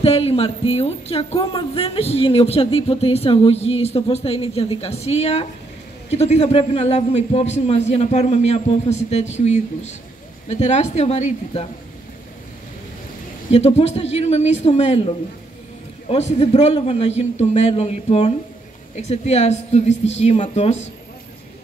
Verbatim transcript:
τέλη Μαρτίου και ακόμα δεν έχει γίνει οποιαδήποτε εισαγωγή στο πώς θα είναι η διαδικασία και το τι θα πρέπει να λάβουμε υπόψη μας για να πάρουμε μια απόφαση τέτοιου είδους. Με τεράστια βαρύτητα. Για το πώς θα γίνουμε εμείς στο μέλλον. Όσοι δεν πρόλαβαν να γίνουν το μέλλον, λοιπόν, εξαιτίας του δυστυχήματος,